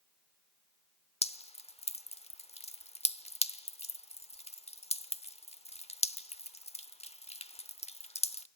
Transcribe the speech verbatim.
(no speech)